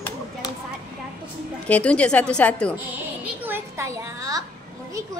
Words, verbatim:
Jangan jatuh. Okey, tunjuk satu-satu. Ini kuih ketayak. Ini kuih